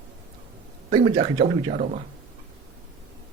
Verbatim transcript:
သိမကြခင်ကြောက်ဖြူကြတော့မှာ